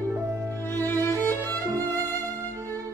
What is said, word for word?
(no speech)